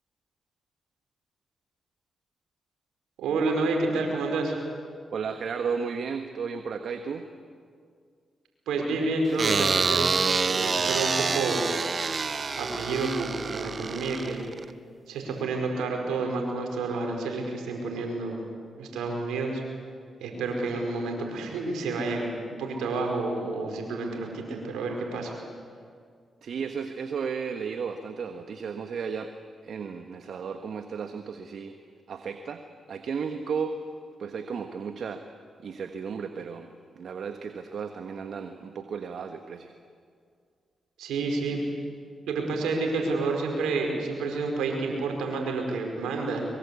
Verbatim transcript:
Hola Noé, ¿qué tal? ¿Cómo andas? Hola Gerardo, muy bien, todo bien por acá, ¿y tú? Pues bien, bien, todo gracias a Dios. Eh, solo un poco afligido con la economía que se está poniendo caro todo, más con estos los aranceles que está imponiendo Estados Unidos. Espero que en algún momento pues, se vayan un poquito abajo o, o simplemente los quiten, pero a ver qué pasa. Sí, eso es, eso he leído bastante en las noticias, no sé allá en El Salvador cómo está el asunto, si sí afecta. Aquí en México pues hay como que mucha incertidumbre, pero la verdad es que las cosas también andan un poco elevadas de precio. Sí, sí. Lo que pasa es de que El Salvador siempre, siempre ha sido un país que importa más de lo que manda.